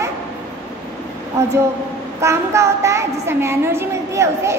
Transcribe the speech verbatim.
और जो काम का होता है जिसे हमें एनर्जी मिलती है उसे